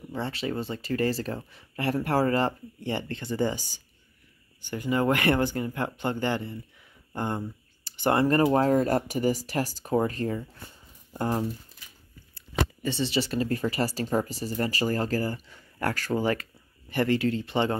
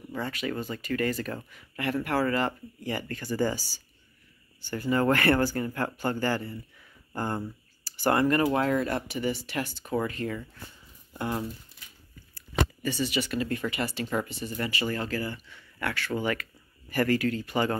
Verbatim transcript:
or actually it was like two days ago. But I haven't powered it up yet because of this. So there's no way I was going to plug that in. Um, so I'm going to wire it up to this test cord here. Um, this is just going to be for testing purposes. Eventually I'll get a actual like heavy duty plug on